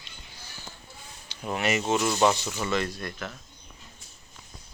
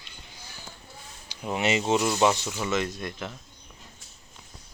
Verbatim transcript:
এবং এই গরুর বাছুর হলো এই যে এটা।